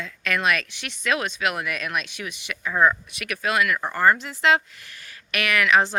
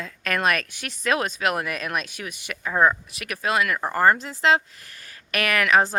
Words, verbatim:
and like she still was feeling it, and like she was sh her she could feel it in her arms and stuff. And I was